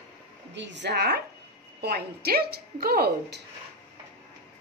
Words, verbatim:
These are pointed gourd.